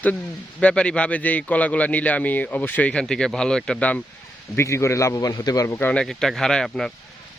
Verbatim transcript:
তো ব্যাপারী ভাবে যে এই কলাগুলো নিলে আমি অবশ্যই এখান থেকে ভালো একটা দাম বিক্রি করে লাভবান হতে পারবো, কারণ এক একটা ঘাড়ায় আপনার